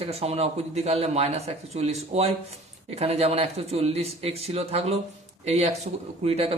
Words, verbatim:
থেকে সমান অপোজিট দিকে আনলে মাইনাস একশো চল্লিশ ওয়াই, এখানে যেমন একশো চল্লিশ এক্স ছিল থাকলো, এই একশো কুড়ি টাকা